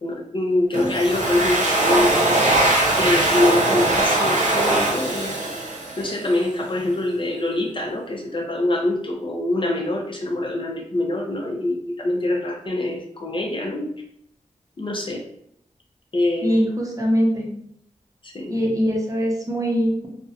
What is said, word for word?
Mmm, que eu já ia no sé, también está, por ejemplo, el de Lolita, ¿no? Que se trata de un adulto con una menor que se enamora de una me menor, ¿no? Y y también tiene relaciones con ella, ¿no? No sé. Eh Sí, justamente. Sí. Y y eso es muy